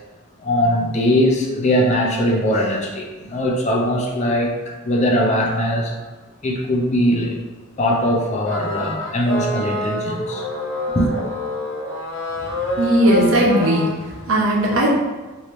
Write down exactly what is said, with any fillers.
On days they are naturally more energetic. You know, it's almost like weather awareness. It could be like part of our uh, emotional intelligence. Yes, I agree. And I